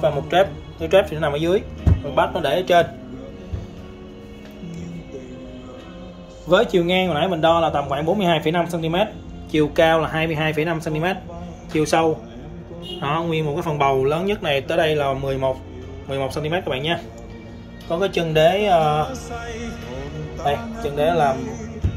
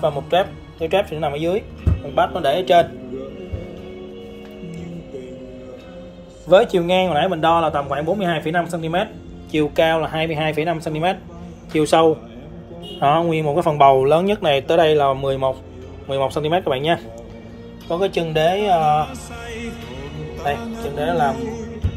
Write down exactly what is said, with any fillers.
và một trap. Cái trap thì nó nằm ở dưới, còn bass nó để ở trên. Với chiều ngang hồi nãy mình đo là tầm khoảng bốn mươi hai phẩy năm xăng ti mét, chiều cao là hai mươi hai phẩy năm xăng ti mét, chiều sâu đó, nguyên một cái phần bầu lớn nhất này tới đây là mười một xăng ti mét các bạn nha. Có cái chân đế uh, đây, chân đế làm